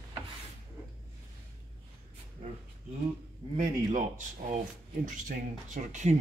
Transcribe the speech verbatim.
There are many lots of interesting sort of cumulative